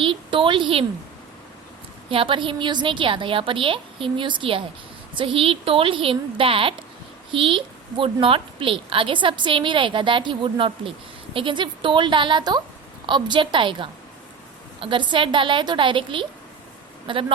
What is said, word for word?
He told him, यहाँ per him use नहीं किया था, यहाँ पर ये हिम यूज किया है. सो he told him that he would not play. आगे सब सेम ही रहेगा, that he would not play, लेकिन सिर्फ टोल्ड डाला तो ऑब्जेक्ट आएगा. अगर सेड डाला है तो डायरेक्टली मतलब